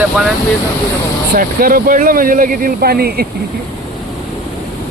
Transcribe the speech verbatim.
षटकार पडलं म्हणजे लगेच पाणी